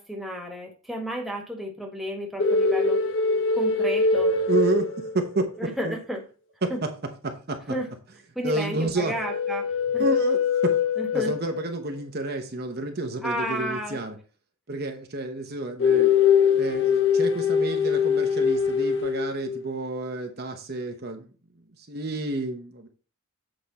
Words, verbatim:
Procrastinare ti ha mai dato dei problemi proprio a livello concreto? Quindi l'hai No, non anche so. pagata? La sto ancora pagando con gli interessi, no, veramente non saprei da dove Ah, iniziare. okay. Perché, cioè, nel senso, ehm, ehm, c'è questa mail della commercialista, devi pagare tipo, ehm, tasse e co sì, vabbè.